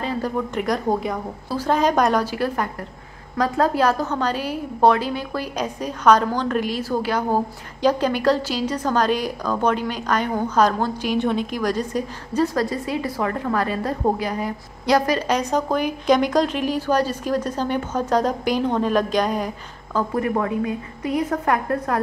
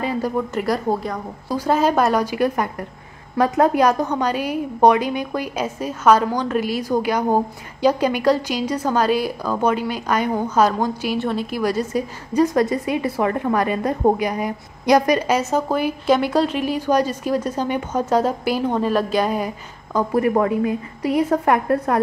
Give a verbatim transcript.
अंदर वो ट्रिगर हो गया हो। दूसरा है बायोलॉजिकल फैक्टर, मतलब या तो हमारे बॉडी में कोई ऐसे हार्मोन रिलीज़ हो गया हो या केमिकल चेंजेस हमारे बॉडी में आए हों हार्मोन चेंज होने की वजह से, जिस वजह से डिसऑर्डर हमारे अंदर हो गया है, या फिर ऐसा कोई केमिकल रिलीज़ हुआ जिसकी वजह से हमें बहुत ज़्यादा पेन होने लग गया है पूरे बॉडी में। तो ये सब फैक्टर्स